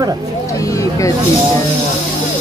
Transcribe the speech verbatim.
ठीक है ठीक है।